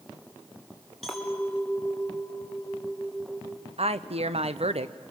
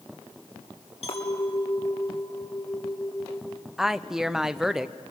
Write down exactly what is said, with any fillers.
I fear my verdict.